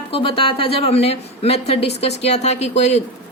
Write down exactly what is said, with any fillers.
आपको बताया था जब हमने मेथड डिस्कस किया था कि कोई